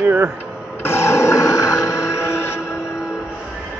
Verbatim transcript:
Here.